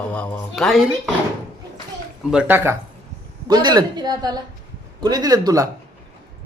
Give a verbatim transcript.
वा वा काय रे बरं टाका. कोणी दिलं कोणी दिलं तुला